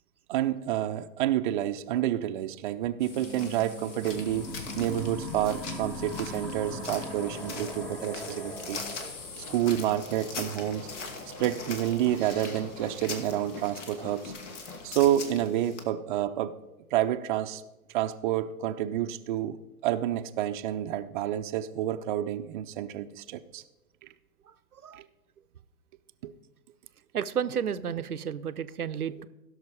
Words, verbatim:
un, uh, unutilized, underutilized. Like when people can drive comfortably, neighborhoods far from city centers start flourishing due to better accessibility. School, markets, and homes spread evenly rather than clustering around transport hubs. So, in a way, pub, uh, pub, private trans, transport contributes to urban expansion that balances overcrowding in central districts. Expansion is beneficial, but it can lead to